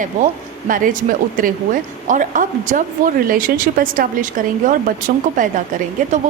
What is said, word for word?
वो मैरिज में उतरे हुए, और अब जब वो रिलेशनशिप एस्टैब्लिश करेंगे और बच्चों को पैदा करेंगे तो वो